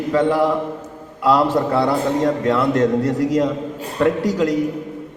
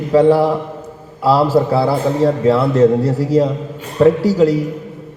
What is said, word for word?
ਪਹਿਲਾਂ ਆਮ ਸਰਕਾਰਾਂ ਇਕੱਲੀਆਂ ਬਿਆਨ ਦੇ ਦਿੰਦੀਆਂ ਸੀਗੀਆਂ, ਪ੍ਰੈਕਟੀਕਲੀ